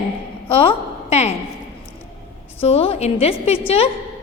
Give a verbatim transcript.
a pen. So in this picture